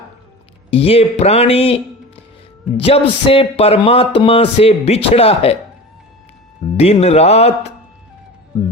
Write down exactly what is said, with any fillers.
ये प्राणी जब से परमात्मा से बिछड़ा है, दिन रात